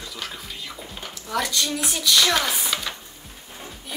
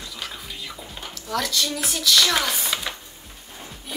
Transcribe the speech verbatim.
Картошка фри, Арчи, не сейчас.